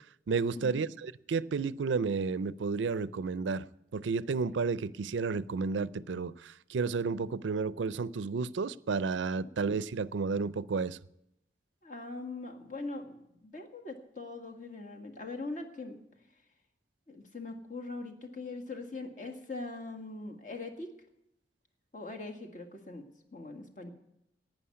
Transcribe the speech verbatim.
Me gustaría saber qué película me, me podría recomendar, porque yo tengo un par de que quisiera recomendarte, pero quiero saber un poco primero cuáles son tus gustos para tal vez ir a acomodar un poco a eso. Am, bueno, veo de todo generalmente. A ver, una que se me ocurre ahorita que ya he visto recién es am, Heretic o Hereje, creo que es en, supongo en español.